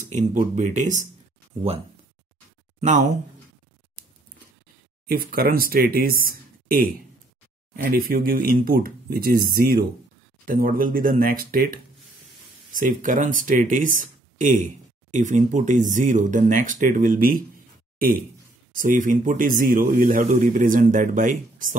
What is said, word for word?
input bit is one. Now, if current state is A and if you give input which is zero, then what will be the next state? So if current state is A, if input is zero, the next state will be A. So if input is zero, we will have to represent that by some